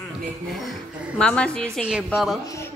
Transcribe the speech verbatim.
Mama, do you sing your bubble?